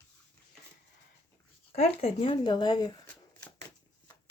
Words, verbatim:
Карта дня для левів.